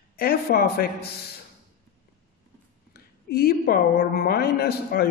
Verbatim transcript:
f of x e power minus I